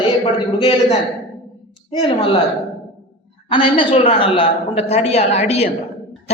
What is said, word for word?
ஏற்படுத்தி கொடுக்க ஏழுதான் ஏழு மல்லாது. ஆனால் என்ன சொல்கிறான், நல்லா உண்ட தடியால் அடியன்றான்.